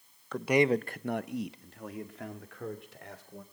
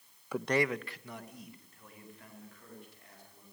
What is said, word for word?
But David could not eat until he had found the courage to ask one